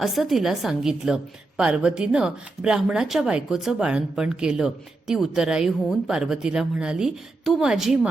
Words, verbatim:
असं तिला सांगितलं. पार्वतीनं ब्राह्मणाच्या बायकोचं बाळंतपण केलं. ती उतराई होऊन पार्वतीला म्हणाली, तू माझी